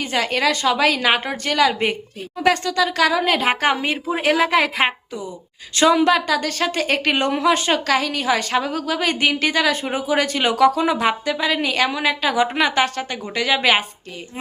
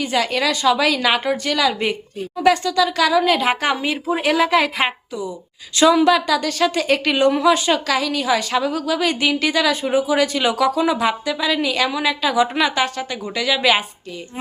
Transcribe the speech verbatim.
এরা সবাই নাটোর জেলার ব্যক্তি। ব্যস্ততার কারণে ঢাকা মিরপুর এলাকায় থাকতো। সোমবার তাদের সাথে একটি লোমহর্ষক কাহিনী হয়। স্বাভাবিকভাবেই দিনটি তারা শুরু করেছিল, কখনো ভাবতে পারেনি এমন একটা ঘটনা তার সাথে ঘটে যাবে আজকে।